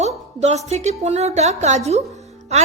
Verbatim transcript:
দশ থেকে পনেরোটা কাজু